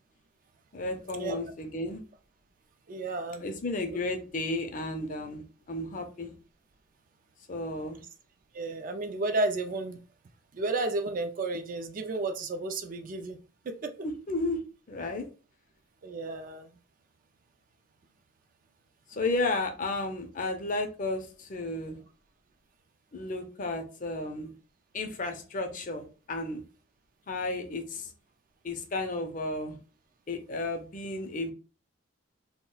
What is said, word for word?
Welcome Yeah, once again. yeah. It's been a great day and um, I'm happy. So, Yeah, I mean the weather is even the weather is even encouraging. It's giving what it's supposed to be giving. right? Yeah. So, yeah, um, I'd like us to look at um, infrastructure and how it's, it's kind of uh, a, uh, being a